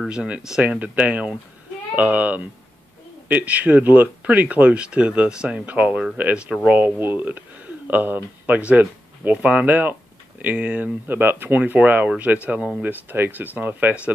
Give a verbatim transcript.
and it's sanded down, um, it should look pretty close to the same color as the raw wood. Um, like I said, we'll find out in about twenty-four hours. That's how long this takes. It's not a fast